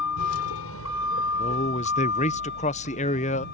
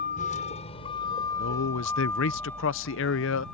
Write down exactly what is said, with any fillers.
So as they raced across the area,